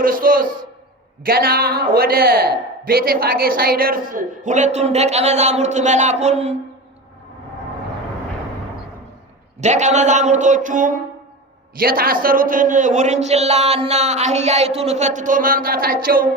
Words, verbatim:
ክርስቶስ ገና ወደ ቤተፋጌ ሳይደርስ ሁለቱን ደቀ መዛሙርት መላኩን ደቀ መዛሙርቶቹም የታሰሩትን ውርንጭላና አህያይቱን ፈትቶ ማምጣታቸው